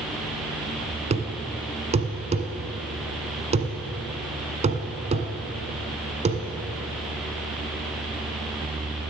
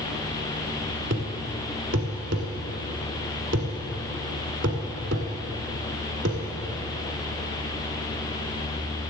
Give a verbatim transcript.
(no speech)